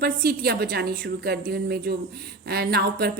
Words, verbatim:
पर सीटियाँ बजानी शुरू कर दी उनमें जो नाव पर